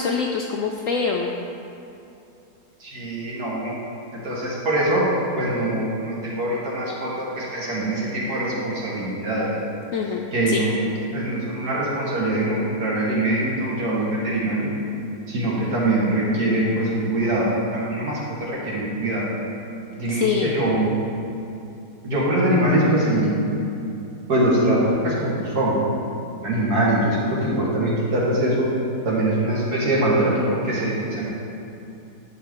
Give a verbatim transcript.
solitos como feo. Sí, no. Entonces, por eso, pues no, no tengo ahorita mascota, pues pensando en ese tipo de responsabilidades, Ujú, que sí, pues, no son una responsabilidad de comprar alimento, llevarlo al veterinario, sino que también requiere pues un cuidado. También una mascota requiere un cuidado. Digamos que sí, yo, yo con los animales, pues sí, pues los trato pues como son un animal, y yo siento que igual también quitarles eso también es una especie de maltrato porque se, se